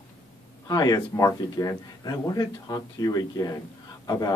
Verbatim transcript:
Hi, it's Mark again, and I want to talk to you again about